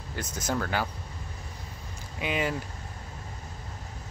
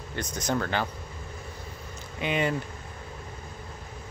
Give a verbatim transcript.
It's December now. And